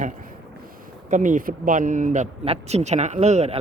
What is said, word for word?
ก็มีฟุตบอลแบบนัดชิงชนะเลิศ